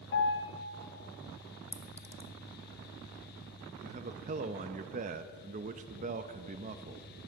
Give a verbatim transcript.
You have a pillow on your bed under which the bell can be muffled.